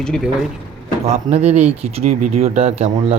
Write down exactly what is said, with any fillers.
খিচুড়ি favourite. তো আপনাদের এই খিচুড়ি ভিডিওটা কেমন লাগলো